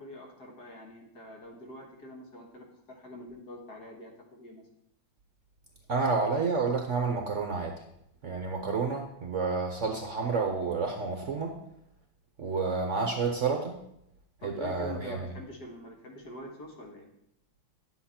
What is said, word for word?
قول لي اكتر بقى، يعني انت لو دلوقتي كده مثلا قلت لك اختار حاجه من اللي انت قلت عليها دي، هتاخد ايه مثلا؟ انا لو عليا اقول لك نعمل مكرونه عادي. يعني مكرونه بصلصه حمراء ولحمه مفرومه ومعاها شويه سلطه. طب ليه كده، هيبقى انت مية ما مية. بتحبش ال... ما بتحبش الوايت صوص ولا ايه؟